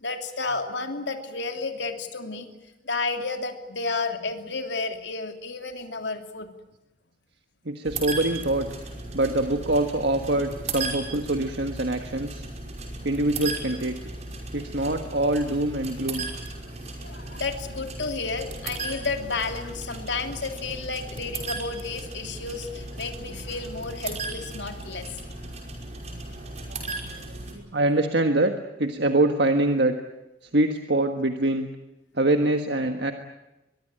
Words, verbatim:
That's the one that really gets to me. The idea that they are everywhere, e- even in our food. It's a sobering thought, but the book also offered some hopeful solutions and actions individuals can take. It's not all doom and gloom. That's good to hear. I need that balance. Sometimes I feel like reading about these issues make me feel more helpless, not less. I understand that it's about finding that sweet spot between awareness and action.